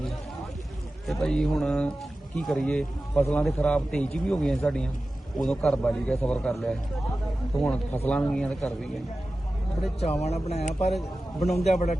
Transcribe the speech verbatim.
ਤੇ ਭਾਈ ਹੁਣ ਕੀ ਕਰੀਏ, ਫਸਲਾਂ ਦੇ ਖਰਾਬ ਤੇਈ ਚ ਵੀ ਹੋ ਗਈਆਂ ਸਾਡੀਆਂ, ਉਦੋਂ ਘਰ ਬਾਜੀ ਗਿਆ, ਸਬਰ ਕਰ ਲਿਆ ਤੇ ਹੁਣ ਫਸਲਾਂ ਵੀ ਗਈਆਂ ਤੇ ਘਰ ਵੀ ਗਏ। ਬੜੇ ਚਾਵਾਂ ਨਾਲ ਬਣਾਇਆ ਪਰ ਬਣਾਉਂਦਾ ਬੜਾ